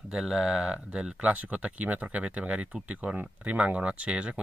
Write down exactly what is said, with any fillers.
del, del classico tachimetro che avete magari tutti con rimangono accese,